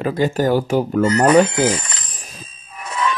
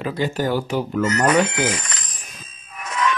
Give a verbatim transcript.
Creo que este auto, lo malo es que